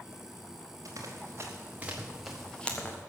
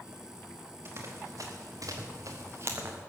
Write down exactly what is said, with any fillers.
(no speech)